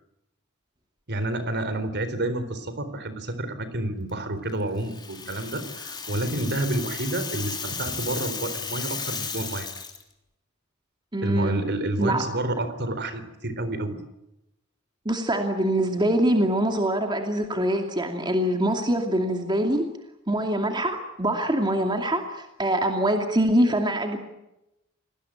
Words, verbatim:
يعني أنا أنا أنا مُتعتي دايمًا في السفر باحب أسافر أماكن بحر وكده وأعوم والكلام ده، ولكن دهب الوحيدة اللي استمتعت برّه الم المَيّة أكتر من جوّه المَيّة. الم ال إمم، ال الvibes لأ. برّه أكتر وأحلى بكتير أوي، أوي. بُص، أنا بالنسبة لي من وأنا صغيرة بقى دي ذكريات، يعني المصيف بالنسبة لي مَيّة مالحة، بحر، مَيّة مالحة، آآ أمواج تيجي فأنا أج